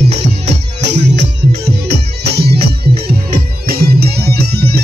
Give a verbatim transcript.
(no speech)